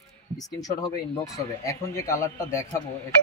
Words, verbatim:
Screenshot হবে, inbox হবে। এখন যে কালারটা দেখাবো এটা